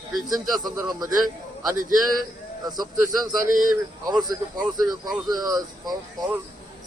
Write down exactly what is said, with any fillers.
पेन्शनच्या संदर्भामध्ये आणि जे सबस्टेशन्स आणि पॉवर पॉवर पॉवर पॉवर